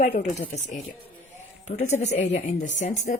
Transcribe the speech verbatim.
by total surface area. Total surface area in the sense the